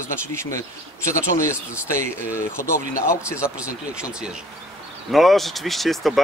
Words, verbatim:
Przeznaczyliśmy, przeznaczony jest z tej hodowli na aukcję, zaprezentuje ksiądz Jerzy. No rzeczywiście jest to bardzo